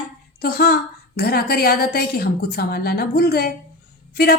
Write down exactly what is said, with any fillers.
तो हाँ, घर आकर याद आता है कि हम कुछ सामान लाना भूल गए। फिर आप